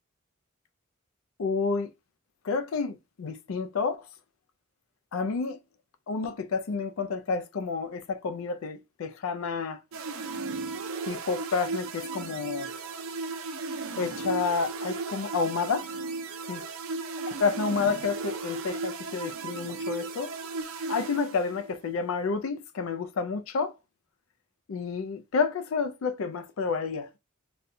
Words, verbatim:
Uy, creo que distintos. A mí, uno que casi no encuentro acá es como esa comida te- tejana tipo carne que es como hecha, hay como ahumada. Sí, carne ahumada, creo que en Texas sí se distingue mucho eso. Hay una cadena que se llama Rudy's que me gusta mucho y creo que eso es lo que más probaría.